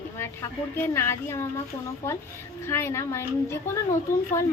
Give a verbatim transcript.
মানে ঠাকুরকে না দিয়ে আমার মা কোনো ফল খায় না, মানে যে কোনো নতুন ফল